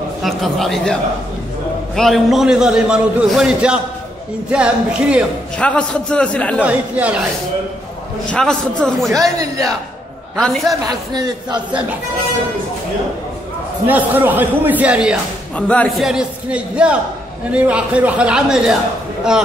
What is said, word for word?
حقق غاري غاري ونغني ظهري ما ندوه وين انت انت بكري شحال غتسخن تصدر العلاوه والله تيا العين شحال غتسخن تصدر كاين لا راني سامح السنه سامح الناس خلوا حيكون مشاريه مبارك مشاريه سكنه كذا انا يعقل واحد العمل